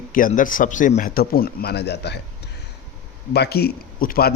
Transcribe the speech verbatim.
के अंदर सबसे महत्वपूर्ण माना जाता है। बाकी उत्पादन